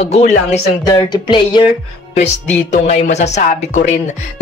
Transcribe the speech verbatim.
Magulang isang dirty player, pues dito ngayon masasabi ko rin